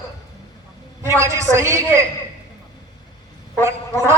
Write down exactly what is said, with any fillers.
ही माझी सही घे, पण पुन्हा